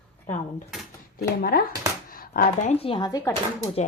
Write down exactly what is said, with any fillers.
Round. तो ये हमारा आधा इंच यहाँ से कटिंग हो जाए।